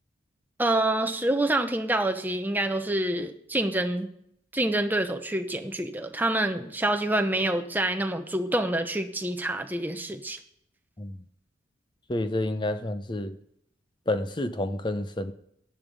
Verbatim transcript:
呃，实务上听到的其实应该都是竞争竞争对手去检举的，他们消基会没有在那么主动的去稽查这件事情。嗯，所以这应该算是本是同根生。